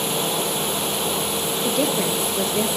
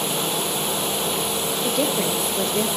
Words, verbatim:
The difference was very